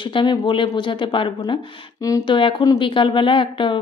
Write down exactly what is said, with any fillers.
সেটা আমি বলে বোঝাতে পারবো না। তো এখন বিকালবেলা একটা